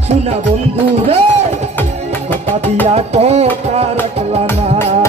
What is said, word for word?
सुना बंधु रे कथा दिया तो रखला ना।